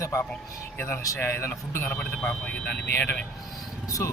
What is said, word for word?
పాపం ఏదైనా ఏదైనా ఫుడ్ కనపడితే పాపం ఇక దాన్ని వేయడమే. సో